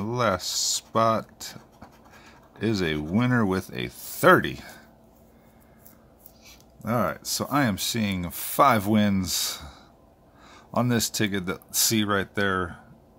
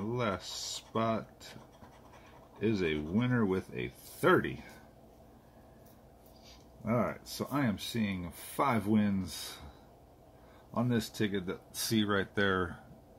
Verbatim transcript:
last spot is a winner with a thirty. Alright, so I am seeing five wins on this ticket. That C right there